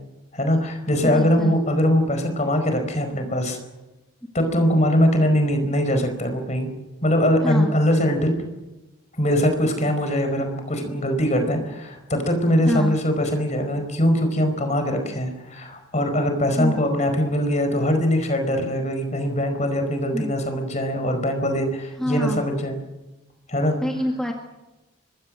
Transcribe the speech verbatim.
है ना? जैसे अगर हम वो अगर हम वो पैसा कमा के रखें अपने पास, तब तो हमको मालूम है कि नहीं नहीं नहीं जा सकता है वो कहीं। मतलब हाँ। अनलेस एंड अनटिल मेरे साथ कोई स्कैम हो जाए, अगर हम कुछ गलती करते हैं, तब तक तो मेरे सामने हाँ। से वो पैसा नहीं जाएगा ना। क्यों? क्योंकि हम कमा के रखे हैं। और अगर पैसा हमको अपने आप ही मिल गया है, तो हर दिन एक शायद डर रहेगा कि कहीं बैंक वाले अपनी गलती ना समझ जाएं, और बैंक वाले ये ना हाँ। समझ जाएं, है ना? वही इनको